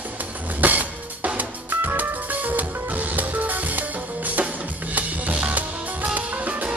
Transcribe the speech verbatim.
(no speech)